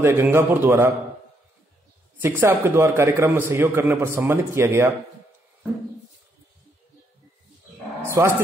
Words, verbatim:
गंगापुर द्वारा शिक्षा आपके द्वार कार्यक्रम में सहयोग करने पर सम्मानित किया गया। स्वास्थ्य